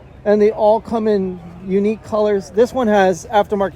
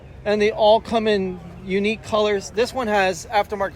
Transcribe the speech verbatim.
and they all come in unique colors. This one has aftermarket